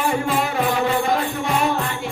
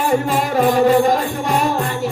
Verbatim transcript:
Shiva, Rama Rama Shiva.